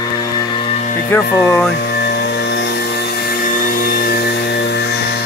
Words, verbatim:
Be careful.